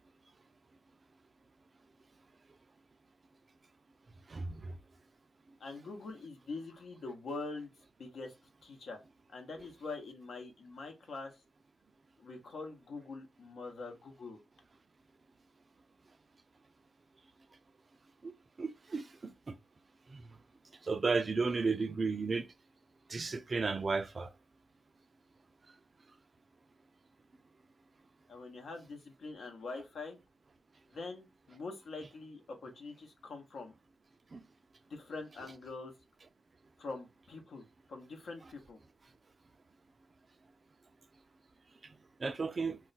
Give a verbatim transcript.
And Google is basically the world's biggest teacher, and that is why in my in my class we call Google Mother Google. Sometimes you don't need a degree, you need discipline and Wi-Fi. And when you have discipline and Wi-Fi, then most likely opportunities come from different angles, from people, from different people. Networking